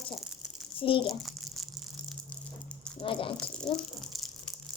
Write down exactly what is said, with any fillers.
Silgi. Nereden açılıyor?